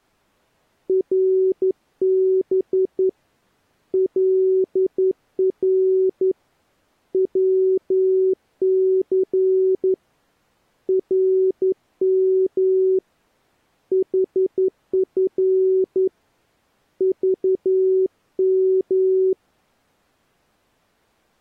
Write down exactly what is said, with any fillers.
(no speech)